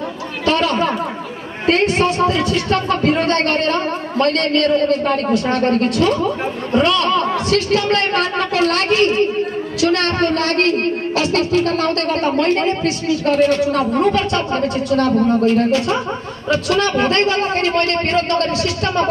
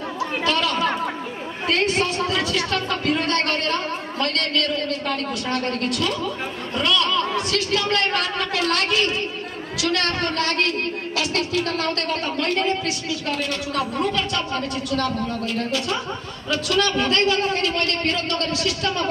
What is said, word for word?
तर त्यही संस्कृति सिस्टमको विरोधाइ गरेर मैले मेरो उम्मेदवारी घोषणा गरेकी छु र सिस्टमलाई मान्नको लागि चुनावको लागि अस्ति टिका लाउँदै गर्दा मैले नै प्रेस मिट गरेर चुनाव हुनुपर्छ भनेपछि चुनाव हुन गइरहेको छ र चुनाव हुँदै गर्दाखेरि मैले विरोध नगरी सिस्टममा